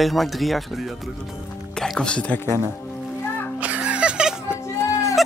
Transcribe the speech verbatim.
Meegemaakt drie jaar geleden. Drie jaar terug. Kijk of ze het herkennen.